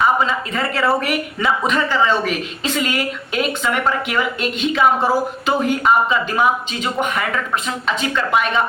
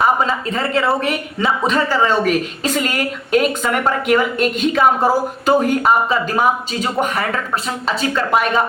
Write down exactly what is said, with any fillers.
आप ना इधर के रहोगे ना उधर कर रहोगे, इसलिए एक समय पर केवल एक ही काम करो तो ही आपका दिमाग चीजों को हंड्रेड परसेंट अचीव कर पाएगा।